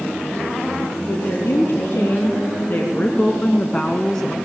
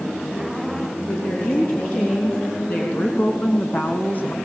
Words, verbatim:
With their huge chains, they rip open the bowels of